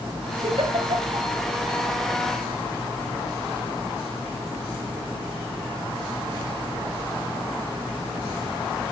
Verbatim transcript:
(no speech)